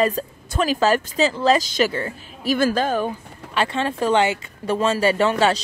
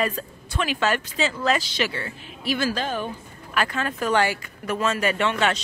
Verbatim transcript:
has twenty-five percent less sugar, even though I kind of feel like the one that don't got